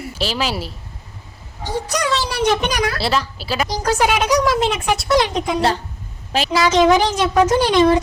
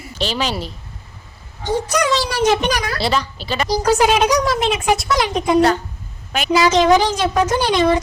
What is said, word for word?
ఏమైంది? ఇంకోసారి అడగ మమ్మీ, నాకు చచ్చిపోవాలనిపిస్తుంది. నాకు ఎవరేం చెప్పొద్దు, నేను ఎవరు